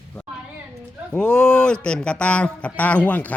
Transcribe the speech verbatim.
โอ้เต็มกระตากระตาห่วงขา